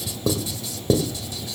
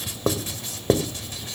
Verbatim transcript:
(no speech)